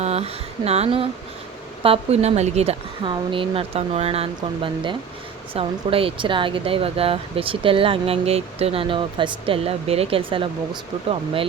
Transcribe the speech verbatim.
ನಾನು ಪಾಪು ಇನ್ನೂ ಮಲಗಿದ, ಅವನೇನು ಮಾಡ್ತಾವೆ ನೋಡೋಣ ಅಂದ್ಕೊಂಡು ಬಂದೆ. ಸೊ ಅವ್ನು ಕೂಡ ಎಚ್ಚರ ಆಗಿದ್ದ. ಇವಾಗ ಬೆಡ್ಶೀಟೆಲ್ಲ ಹಂಗಂಗೆ ಇತ್ತು. ನಾನು ಫಸ್ಟ್ ಎಲ್ಲ ಬೇರೆ ಕೆಲಸ ಎಲ್ಲ ಮುಗಿಸ್ಬಿಟ್ಟು ಆಮೇಲೆ